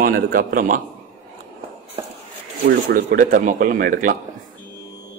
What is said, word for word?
ஆனதுக்கு அப்புறமா உள்ளுக்குள்ள கூட தெர்மோகோல் நம்ம எடுக்கலாம்.